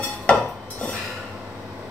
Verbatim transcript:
(no speech)